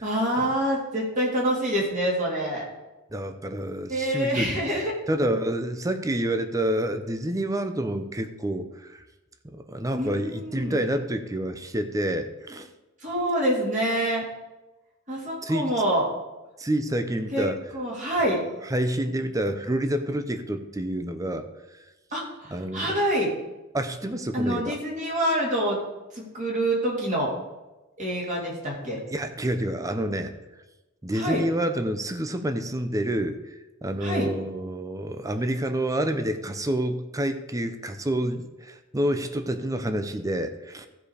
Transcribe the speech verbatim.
ああ、絶対楽しいですね、それ。だから趣味と、えたださっき言われたディズニーワールドも結構なー、うんか行ってみたいなという気はしてて、そうですね。あそこつい、もつい最近見た結構、はい。配信で見たフロリダプロジェクトっていうのが、あ、あの、はい。あ、知ってますこの映あの、ディ画？ズニーワールドを作る時の映画でしたっけ？いや、違う違う。あのね、ディズニーはい。ワールドのすぐそばに住んでる、あはい。の、アメリカのある意味で仮想階級、仮想の人たちの話で、